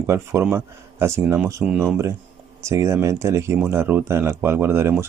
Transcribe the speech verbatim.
De igual forma, asignamos un nombre. Seguidamente elegimos la ruta en la cual guardaremos